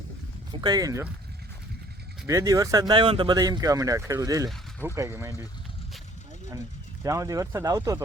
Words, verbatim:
સુકાઈ ગઈ ને જો બે દી વરસાદ આવ્યો ને તો બધા એમ કહેવા માંડ્યા ખેડૂત જઈ લે સુકાઈ ગઈ માંડવી અને જ્યાં સુધી વરસાદ આવતો હતો